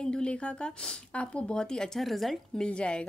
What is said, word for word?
इंदुलेखा का आपको बहुत ही अच्छा रिजल्ट मिल जाएगा।